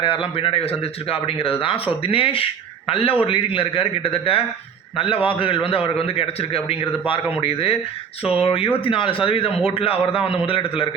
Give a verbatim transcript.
யாரெல்லாம் பின்னடைவை சந்திச்சிருக்கா அப்படிங்கிறது தான். ஸோ தினேஷ் நல்ல ஒரு லீடிங்கில் இருக்கார், கிட்டத்தட்ட நல்ல வாக்குகள் வந்து அவருக்கு வந்து கிடச்சிருக்கு அப்படிங்கிறது பார்க்க முடியுது. ஸோ இருபத்தி நாலு சதவீதம் ஓட்டில் அவர் தான் வந்து முதலிடத்தில் இருக்கார்.